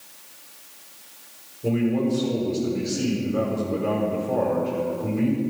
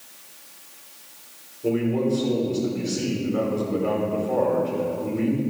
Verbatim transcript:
Only one soul was to be seen, and that was Madame Defarge, whom we